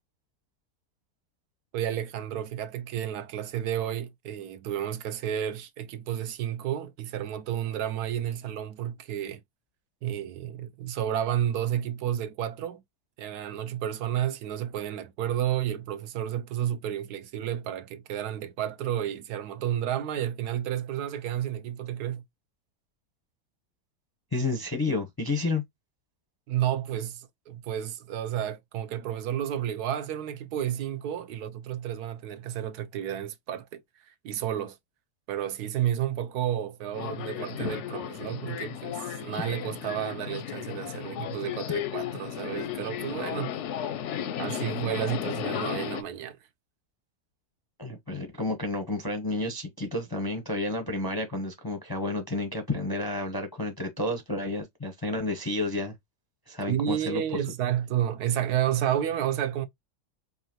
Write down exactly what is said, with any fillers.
Oye Alejandro, fíjate que en la clase de hoy eh, tuvimos que hacer equipos de cinco y se armó todo un drama ahí en el salón porque eh, sobraban dos equipos de cuatro, eran ocho personas y no se ponían de acuerdo y el profesor se puso súper inflexible para que quedaran de cuatro y se armó todo un drama y al final tres personas se quedaron sin equipo, ¿te crees? ¿Es en serio? ¿Y qué hicieron? No, pues, pues, o sea, como que el profesor los obligó a hacer un equipo de cinco y los otros tres van a tener que hacer otra actividad en su parte y solos. Pero sí se me hizo un poco feo de parte del profesor porque pues nada le costaba darles chance de hacer equipos de cuatro y cuatro, ¿sabes? Pero pues bueno, así fue la situación hoy en la mañana. Eh, Pues sí, como que no, como fueran niños chiquitos también, todavía en la primaria, cuando es como que, ah, bueno, tienen que aprender a hablar con entre todos, pero ahí ya, ya están grandecillos, ya saben cómo Sí, hacerlo por su... exacto, exacto, o sea, obviamente, o sea, como